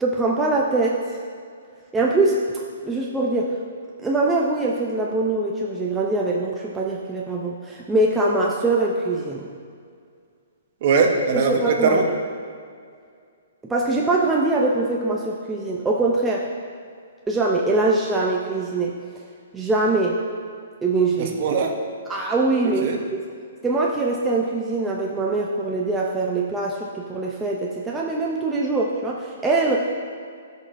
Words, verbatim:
te prends pas la tête. Et en plus, juste pour dire, ma mère, oui, elle fait de la bonne nourriture, j'ai grandi avec, donc je ne peux pas dire qu'il n'est pas bon. Mais quand ma soeur, elle cuisine. Ouais, elle a un vrai talent. Parce que je n'ai pas grandi avec le fait que ma soeur cuisine. Au contraire, jamais. Elle n'a jamais cuisiné. Jamais. Et bien, je... À ce point-là? Ah oui, mais okay. C'était moi qui restais en cuisine avec ma mère pour l'aider à faire les plats, surtout pour les fêtes, et cetera. Mais même tous les jours, tu vois. Elle...